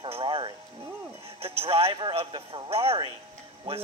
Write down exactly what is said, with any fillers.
Ferrari. Ooh. The driver of the Ferrari was